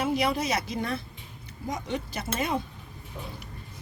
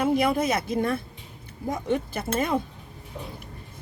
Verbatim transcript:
น้ำเงี้ยวถ้าอยากกินนะว่าอึดจากแมว